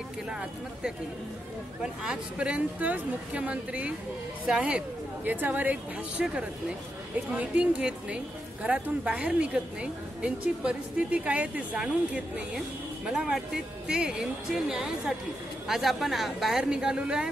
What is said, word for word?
केला, आत्महत्या केली, पण आजपर्यंत मुख्यमंत्री साहेब याच्यावर एक भाष्य करत नाही, एक मीटिंग घेत नाही, घरातून बाहेर निघत नाही, यांची परिस्थिती काय आहे ते जाणून घेत नाहीये. मला वाटते ते यांचे न्यायासाठी आज आपण बाहेर निघालेलो आहे.